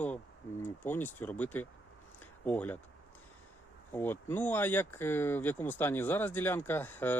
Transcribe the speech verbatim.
повністю робити огляд. От. Ну а як, в якому стані зараз ділянка,